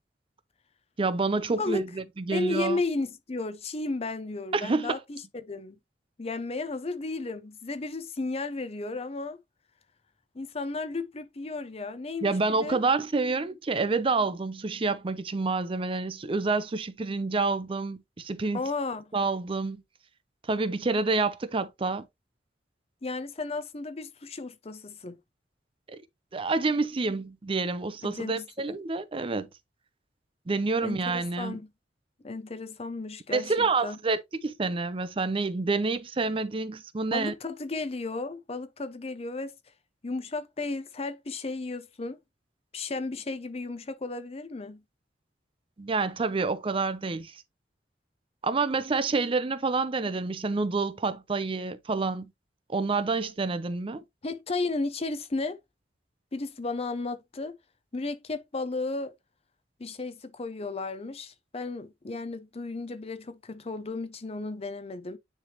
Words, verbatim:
Ya bana çok Balık lezzetli beni geliyor. yemeyin istiyor. Çiğim ben diyor. Ben daha pişmedim. Yenmeye hazır değilim. Size bir sinyal veriyor ama insanlar lüp lüp yiyor ya. Ya Neymiş ben bir o de? kadar seviyorum ki eve de aldım sushi yapmak için malzemeleri. Su- Özel sushi pirinci aldım. İşte pirinç Aa, aldım. Tabii bir kere de yaptık hatta. yani sen aslında bir sushi ustasısın. Acemisiyim diyelim. Ustası Acemisi. demeyelim de evet. Deniyorum yani. Enteresan. Enteresanmış Nesi gerçekten. rahatsız etti ki seni? Mesela ne, deneyip sevmediğin kısmı ne? Balık tadı geliyor. Balık tadı geliyor ve s- yumuşak değil, sert bir şey yiyorsun. Pişen bir şey gibi yumuşak olabilir mi? Yani tabii o kadar değil. Ama mesela şeylerini falan denedin mi? İşte noodle, pad thai falan. Onlardan hiç denedin mi? Pad thai'nin içerisine birisi bana anlattı. Mürekkep balığı bir şeysi koyuyorlarmış. Ben yani duyunca bile çok kötü olduğum için onu denemedim.